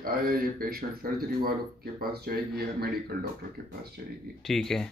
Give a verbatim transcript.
आया ये patient surgery वालों के पास जाएगी या मेडिकल डॉक्टर के पास जाएगी? ठीक है।